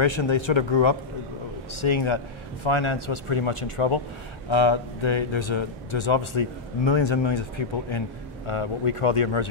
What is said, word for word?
They sort of grew up seeing that finance was pretty much in trouble. Uh, they, there's, a, there's obviously millions and millions of people in uh, what we call the emerging